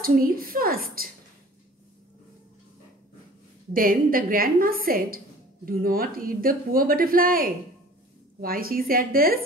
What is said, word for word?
meal first. Then the grandma said, "Do not eat the poor butterfly." Why she said this?